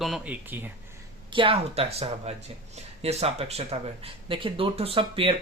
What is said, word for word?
दोनों एक ही है। क्या होता है सहभाज्य? ये सापेक्षता पेड़। देखिए दो ठो सब पेयर